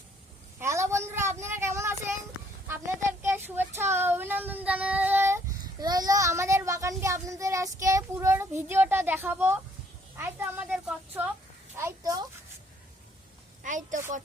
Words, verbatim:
Hello বন্ধুরা, আপনারা কেমন আছেন? আপনাদেরকে শুভেচ্ছা ও অভিনন্দন জানাই রইল। আমাদের বাগানটি আপনাদের আজকে পুরো ভিডিওটা দেখাবো। এই তো আমাদের কচ্ছপ, এই তো এই তো